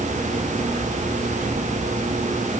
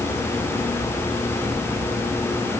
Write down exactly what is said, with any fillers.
(no speech)